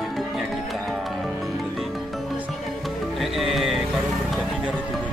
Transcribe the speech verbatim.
Ibunya kita beli. Eh, eh kalau berbagi karo